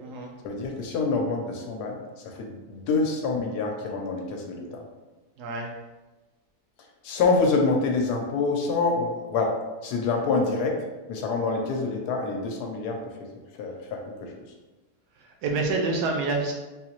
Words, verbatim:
Mmh. Ça veut dire que si on augmente de cent balles, ça fait deux cents milliards qui rentrent dans les caisses de l'État. Ouais. Sans vous augmenter les impôts, sans... Voilà, c'est de l'impôt indirect, mais ça rentre dans les caisses de l'État et les deux cents milliards peuvent faire, faire quelque chose. Et mais ces deux cents milliards,